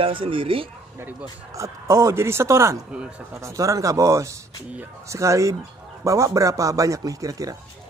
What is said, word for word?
Sendiri dari bos. Oh, jadi setoran? Hmm, setoran. Setoran kak bos. Iya. Sekali bawa berapa banyak nih kira-kira?